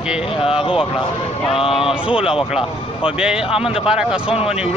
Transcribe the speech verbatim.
کې هغه وکړه سوله وکړه او بیا امن د پاره کسان ونیول.